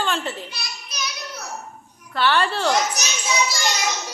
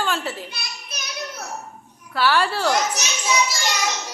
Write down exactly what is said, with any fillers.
అంటది కాదు